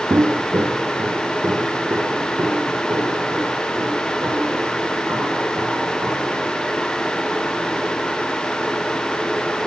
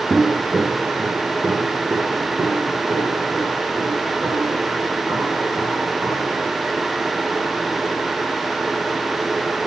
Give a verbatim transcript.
(no speech)